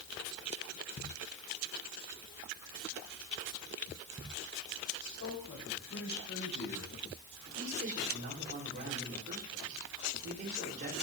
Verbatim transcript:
Spoke like a British third year. He said he's not on the ground in the first place. He thinks that